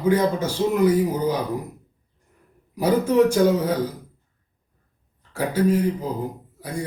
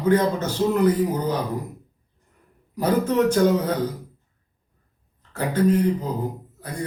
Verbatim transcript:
அப்படியாப்பட்ட சூழ்நிலையும் உருவாகும். மருத்துவ செலவுகள் கட்டுமீறி போகும்.